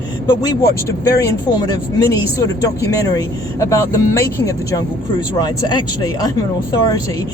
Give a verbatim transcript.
But we watched a very informative mini sort of documentary about the making of the Jungle Cruise ride. So actually, I'm an authority